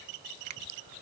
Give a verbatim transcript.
(no speech)